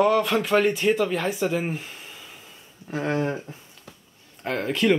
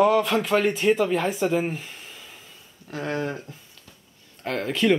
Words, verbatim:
Oh, von Qualität, wie heißt er denn? Äh, äh, Kilo.